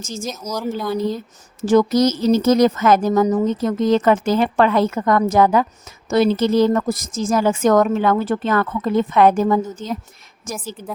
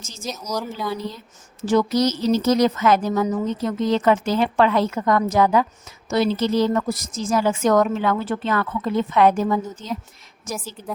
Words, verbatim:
चीज़ें और मिलानी है जो कि इनके लिए फ़ायदेमंद होंगी, क्योंकि ये करते हैं पढ़ाई का काम ज़्यादा, तो इनके लिए मैं कुछ चीज़ें अलग से और मिलाऊंगी जो कि आँखों के लिए फ़ायदेमंद होती हैं, जैसे कि